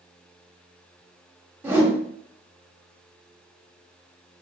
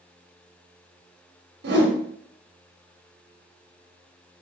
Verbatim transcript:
(no speech)